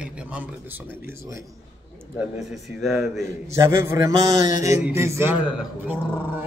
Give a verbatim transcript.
quelques membres de son église, oui. La necesidad de... J'avais vraiment un désir pour